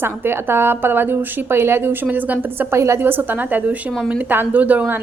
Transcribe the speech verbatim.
सांगते. आता परवा दिवशी पहिल्या दिवशी म्हणजेच गणपतीचा पहिला दिवस होता ना, त्या दिवशी मम्मीने तांदूळ दळून आणले.